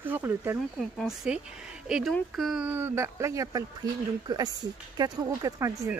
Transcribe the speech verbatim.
toujours le talon compensé. Et donc, euh, bah, là, il n'y a pas le prix. Donc, ah si, quatre euros quatre-vingt-dix-neuf.